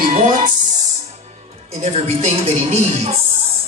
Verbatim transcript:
he wants and everything that he needs.